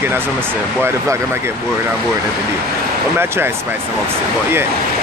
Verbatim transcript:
As I said, boy, the vlog, they might get bored and bored every day. But I try to spice them up still. But yeah,